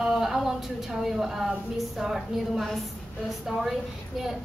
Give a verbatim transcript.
Uh, I want to tell you uh, Mister Niedermann's uh, story.